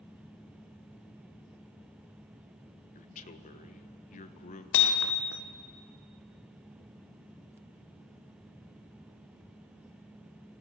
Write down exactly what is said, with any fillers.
Your Tilbury, your group.